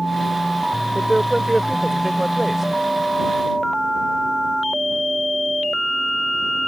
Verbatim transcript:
But there are plenty of people to take my place.